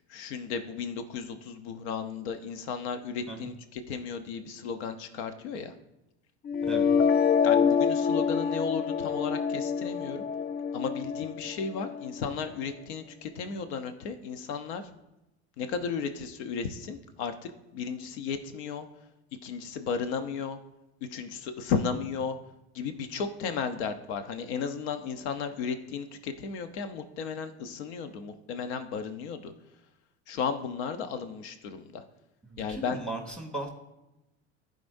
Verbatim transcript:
Şünde bu bin dokuz yüz otuz buhranında insanlar Hı ürettiğini hı. tüketemiyor diye bir slogan çıkartıyor ya. Evet. Yani bugünün sloganı ne olurdu tam olarak kestiremiyorum. Ama bildiğim bir şey var. İnsanlar ürettiğini tüketemiyordan öte insanlar ne kadar üretirse üretsin artık birincisi yetmiyor, ikincisi barınamıyor, üçüncüsü ısınamıyor gibi birçok temel dert var. Hani en azından insanlar ürettiğini tüketemiyorken muhtemelen ısınıyordu, muhtemelen barınıyordu. Şu an bunlar da alınmış durumda. Yani Peki bu ben Marx'ın bah-